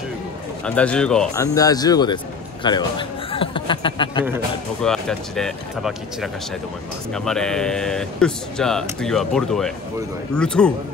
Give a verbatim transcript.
アンダーじゅうご、アンダーじゅうごです彼は僕はキャッチでさばき散らかしたいと思います。頑張れー。よし、じゃあ次はボルドーへ。ボルドーへレッツゴー。